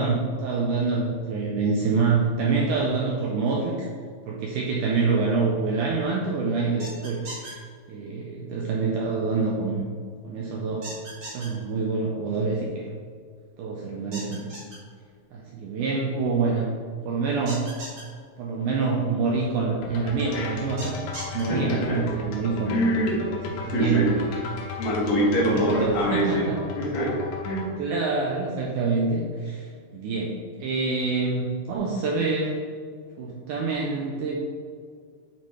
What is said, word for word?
Estaba dudando entre Benzema. También estaba dudando por Modric, porque sé que también lo ganó o el año antes o el año después. Eh, entonces también estaba dudando con, con esos dos. Son muy buenos jugadores, así que todos se lo merecen. Así que bien, uh, bueno, por lo menos, por lo menos morí con, en la mía, porque encima morí en la frente, morí con bien. Mantuviste el honor a Messi. Claro, exactamente. Bien, eh, vamos a ver justamente